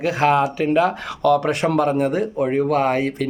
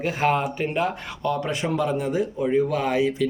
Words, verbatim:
ഹാർട്ടിൻ്റെ ഓപ്പറേഷൻ പറഞ്ഞത് ഒഴിവായി.